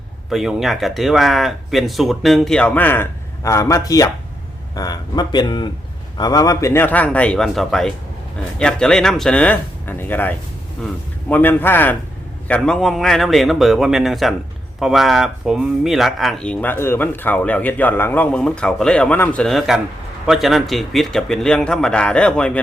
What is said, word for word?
ประโยคยากก็ถือว่าเป็นสูตรหนึ่งที่เอามาอ่ามาเทียบอ่ามาเป็นเอาว่ามาเป็นแนวทางได้วันต่อไปแอดจะเลยนำเสนออันนี้ก็ได้อืมบ่แม่นพากันมางมง่ายน้ำเลงน้ำเบื่อบ่แม่นจังซั่นเพราะว่าผมมีหลักอ้างอิงว่าเออมันเข้าแล้วเฮ็ดย้อนหลังลองเบิ่งมันเข้าก็เลยเอามานำเสนอกันเพราะฉะนั้นถือผิดก็เป็นเรื่องธรรมดาเด้อพ่อแม่